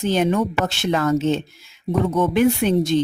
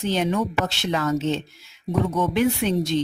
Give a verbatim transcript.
ਅਸੀਂ ਇਹਨੂੰ ਬਖਸ਼ ਲਾਂਗੇ। ਗੁਰੂ ਗੋਬਿੰਦ ਸਿੰਘ ਜੀ